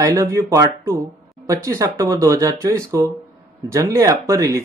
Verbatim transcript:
I love you part two पच्चीस अक्टूबर दो हज़ार चौबीस को जंगली ऐप पर रिलीज